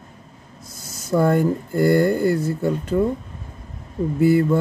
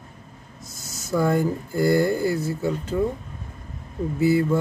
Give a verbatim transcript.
sin A is equal to B by